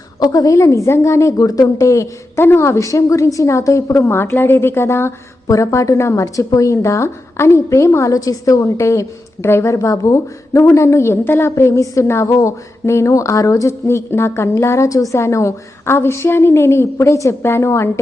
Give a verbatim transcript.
ఒకవేళ నిజంగానే గుర్తుంటే తను ఆ విషయం గురించి నాతో ఇప్పుడు మాట్లాడేది కదా, పొరపాటున మర్చిపోయిందా అని ప్రేమ ఆలోచిస్తూ ఉంటే, డ్రైవర్ బాబు నువ్వు నన్ను ఎంతలా ప్రేమిస్తున్నావో నేను ఆ రోజు నీ నా కళ్ళారా చూశాను, ఆ విషయాన్ని నేను ఇప్పుడే చెప్పాను అంటే